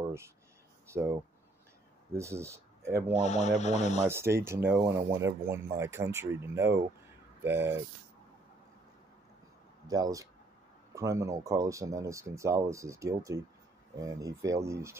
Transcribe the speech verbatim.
So this is everyone. I want everyone in my state to know, and I want everyone in my country to know that Dallas criminal Carlos Jimenez Gonzalez is guilty, and he failed these